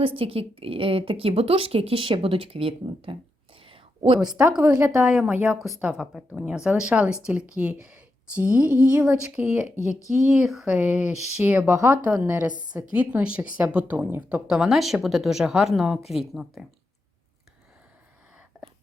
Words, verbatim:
Ось тільки такі бутушки, які ще будуть квітнути. Ось так виглядає моя кустова петунія. Залишались тільки ті гілочки, яких ще багато не розквітнуючихся бутонів. Тобто вона ще буде дуже гарно квітнути.